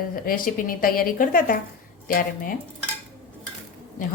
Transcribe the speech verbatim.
રેસીપીની તૈયારી કરતા હતા ત્યારે મેં